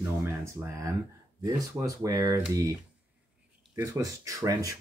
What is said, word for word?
no man's land. This was where the, this was trench